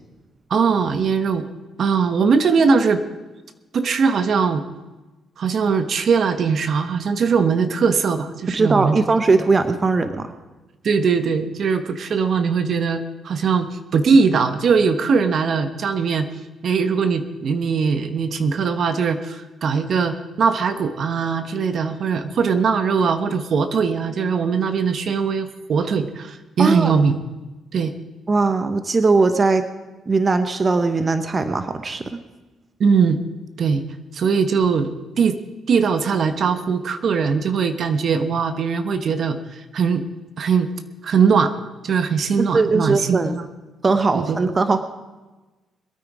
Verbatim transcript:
哦，腌肉啊，我们这边倒是不吃，好像好像缺了点啥，好像就是我们的特色吧，就不知道是我们这，一方水土养一方人嘛。对对对，就是不吃的话，你会觉得好像不地道。就是有客人来了，家里面，哎，如果你你你你请客的话，就是搞一个腊排骨啊之类的，或者或者腊肉啊，或者火腿啊，就是我们那边的宣威火腿也很有哦，名。对。哇，我记得我在云南吃到的云南菜蛮好吃的。嗯，对，所以就地地道菜来招呼客人，就会感觉哇，别人会觉得很很很暖，就是很心暖，就是就暖是很心的。很好，对对很很好